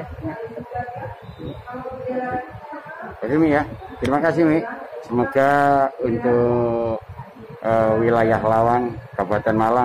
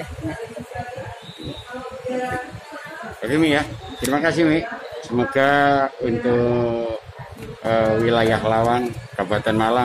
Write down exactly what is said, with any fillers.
Oke Mi ya, terima kasih Mi. Semoga untuk uh, wilayah Lawang, Kabupaten Malang